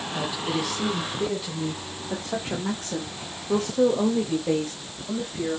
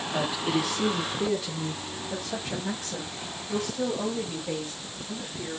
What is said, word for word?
But it is soon clear to me that such a maxim will still only be based on the fear